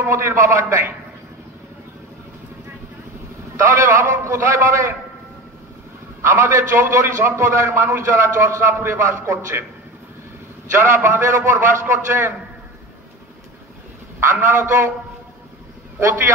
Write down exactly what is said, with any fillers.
মোদির বাবার নেই, তাহলে ভাবুন কোথায় পাবে? আমাদের চৌধুরী সম্প্রদায়ের মানুষ যারা চরসাপুরে বাস করছেন, যারা বাঁধের ওপর বাস করছেন, আপনারা তো অতি